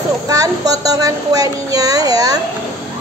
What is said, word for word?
Masukkan potongan kueninya ya.